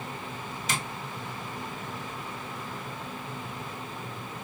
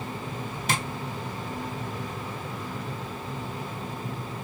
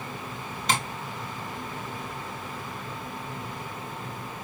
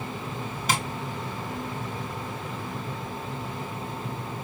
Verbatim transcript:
(no speech)